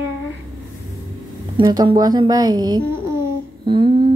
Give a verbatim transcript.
Ya. Binatang buasnya baik. Mm-mm. Hmm.